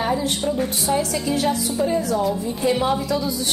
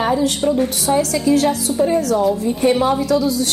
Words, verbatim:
de produtos. Só esse aqui já super resolve. Remove todos os